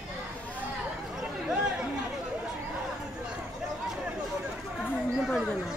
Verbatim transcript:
पड़ जाना